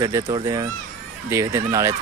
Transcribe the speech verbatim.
फिरदे तुरदे देखदे नाले